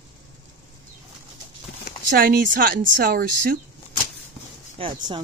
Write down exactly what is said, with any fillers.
Chinese hot and sour soup. That sounds